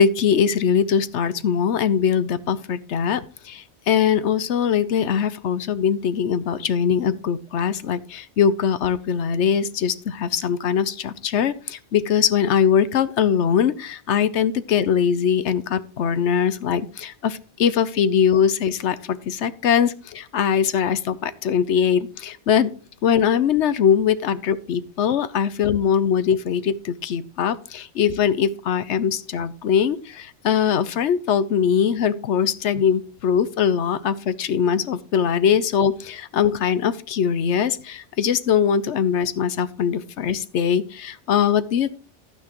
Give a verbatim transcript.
The key is really to start small and build up over that. And also lately I have also been thinking about joining a group class like yoga or Pilates just to have some kind of structure because when I work out alone, I tend to get lazy and cut corners like if if a video says like forty seconds, I swear I stop at twenty-eight. But when I'm in a room with other people, I feel more motivated to keep up even if I am struggling. Uh, a friend told me her core strength improved a lot after three months of Pilates, so I'm kind of curious. I just don't want to embarrass myself on the first day. Uh, what do you